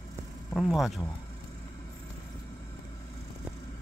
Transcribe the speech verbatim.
얼마나 좋아.